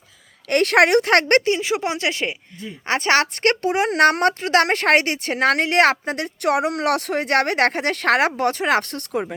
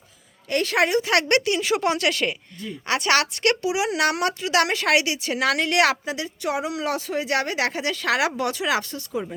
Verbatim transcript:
এই শাড়িও থাকবে তিনশো পঞ্চাশে। আচ্ছা, আজকে পুরো নামমাত্র দামে শাড়ি দিচ্ছে, না নিলে আপনাদের চরম লস হয়ে যাবে, দেখা যায় সারা বছর আফসোস করবেন।